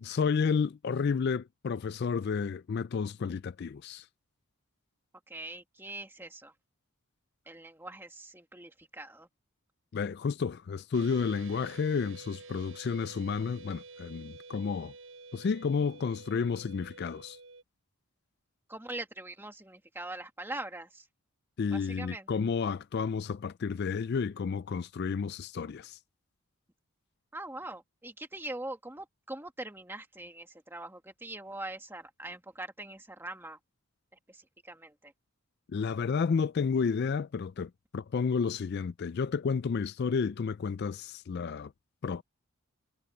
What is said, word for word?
Soy el horrible profesor de métodos cualitativos. Ok, ¿qué es eso? El lenguaje simplificado. Eh, justo, estudio el lenguaje en sus producciones humanas, bueno, en cómo, pues sí, cómo construimos significados ¿Cómo le atribuimos significado a las palabras? y Básicamente. cómo actuamos a partir de ello y cómo construimos historias. Ah, wow. ¿Y qué te llevó? ¿Cómo, cómo terminaste en ese trabajo? ¿Qué te llevó a esa, a enfocarte en esa rama específicamente? La verdad no tengo idea, pero te propongo lo siguiente. Yo te cuento mi historia y tú me cuentas la propia.